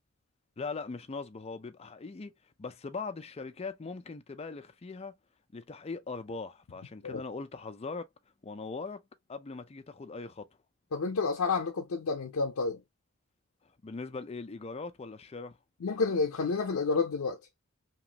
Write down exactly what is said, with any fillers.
لا لا مش نصب، هو بيبقى حقيقي، بس بعض الشركات ممكن تبالغ فيها لتحقيق ارباح، فعشان كده انا قلت احذرك وانورك قبل ما تيجي تاخد اي خطوة. طب انتوا الاسعار عندكم بتبدا من كام طيب؟ بالنسبة لايه، الايجارات ولا الشراء؟ ممكن خلينا في الايجارات دلوقتي.